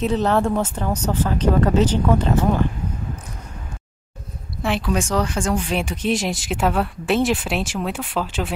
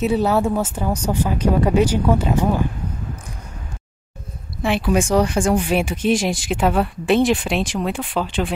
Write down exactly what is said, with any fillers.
aquele lado mostrar um sofá que eu acabei de encontrar. Vamos lá. Aí começou a fazer um vento aqui, gente, que tava bem de frente, muito forte o vento.